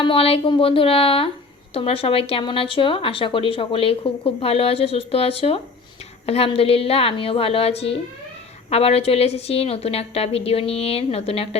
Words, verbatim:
আসসালামু আলাইকুম বন্ধুরা, তোমরা সবাই কেমন আছো? আশা করি সকলেই খুব খুব ভালো আছো, সুস্থ আছো। আলহামদুলিল্লাহ আমিও ভালো আছি। আবারও চলে এসেছি নতুন একটা ভিডিও নিয়ে, নতুন একটা